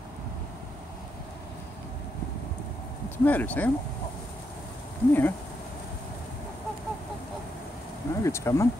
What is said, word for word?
What's the matter, Sam? Come here. Margaret's coming.